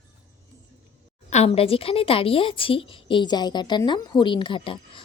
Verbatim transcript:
আমরা যেখানে দাঁড়িয়ে আছি এই জায়গাটার নাম হরিণঘাটা।